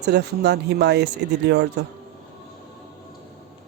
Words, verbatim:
tarafından himayesi ediliyordu.